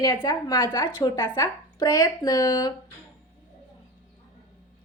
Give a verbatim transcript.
याचा माझा छोटासा प्रयत्न.